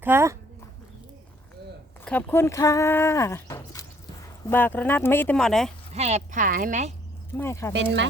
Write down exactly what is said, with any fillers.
ค่ะขอบคุณค่ะบากระนัดไม่อิตมอดเลยแหบผ่าไหมไม่ค่ะเป็นไหม